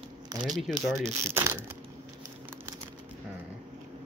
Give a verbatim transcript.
Or maybe he was already a superhero. I don't know.